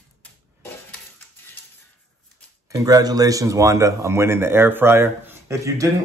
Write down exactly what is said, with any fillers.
Congratulations, Wanda, on winning the air fryer. If you didn't